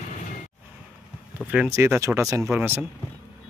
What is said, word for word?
तो फ्रेंड्स ये था छोटा सा इन्फॉर्मेशन।